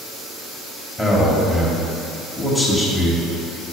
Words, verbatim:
L M. What's the speed?